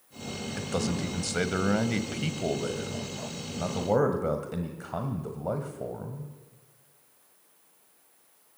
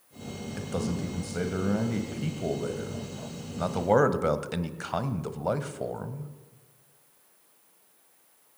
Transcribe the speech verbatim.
It doesn't even say there are any people there. Not a word about any kind of life form.